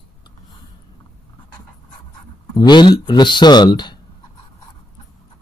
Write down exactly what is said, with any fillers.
will result